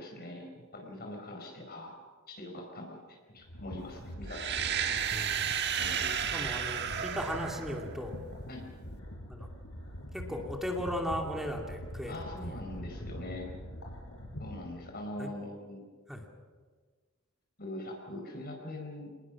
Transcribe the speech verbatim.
ですね。やっぱ見た目からして、ああ、してよかったなって思いますね。見たしかもあの聞いた話によると、はい、あの結構お手頃なお値段で食える。あ、そうなんですよね。そうなんです。あのーはい、はい、数百、数百円